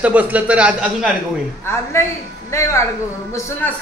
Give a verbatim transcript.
बसलं तर अजून अडगं होईल. लय लय अडगं बसून